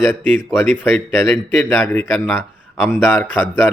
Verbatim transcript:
राज्यातील qualified talented नागरिकांना आमदार खासदार